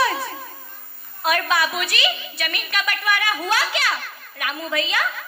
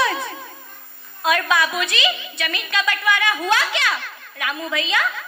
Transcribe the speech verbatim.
और बाबूजी, जमीन का बंटवारा हुआ क्या? रामू भैया